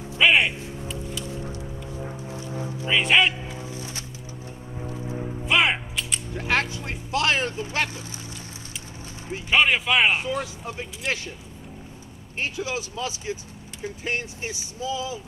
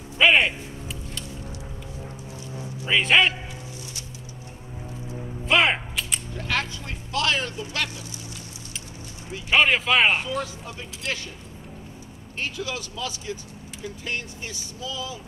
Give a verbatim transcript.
Ready. Present. Fire. To actually fire the weapon. The Cody, fire source of ignition. Each of those muskets contains a small